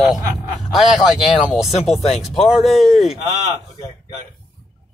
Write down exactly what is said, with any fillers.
I act like animals. Simple things. Party! Ah, okay. Got it.